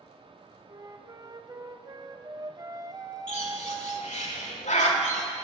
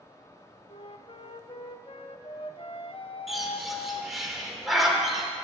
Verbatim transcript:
(no speech)